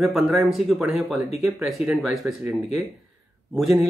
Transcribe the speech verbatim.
मैं पंद्रह एमसीक्यू पढ़े हैं पॉलिटी के, प्रेसिडेंट वाइस प्रेसिडेंट के। मुझे नहीं